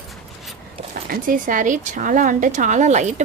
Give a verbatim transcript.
fancy sari చాలా అంటే చాలా లైట్